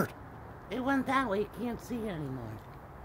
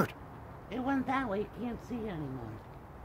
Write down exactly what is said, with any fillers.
It went that way, you can't see it anymore.